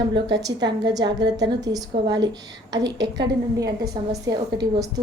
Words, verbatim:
ఖచ్చితంగా జాగ్రత్తను తీసుకోవాలి. అది ఎక్కడి నుండి అంటే సమస్య ఒకటి వస్తుంది.